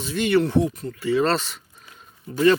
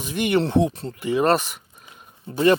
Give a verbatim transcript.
Звієм гупнутий раз, бо я